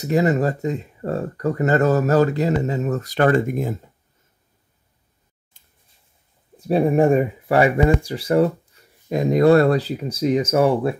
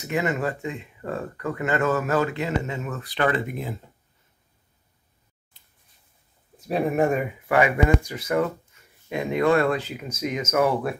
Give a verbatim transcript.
again and let the uh, coconut oil melt again, and then we'll start it again. It's been another five minutes or so, and the oil, as you can see, is all liquid.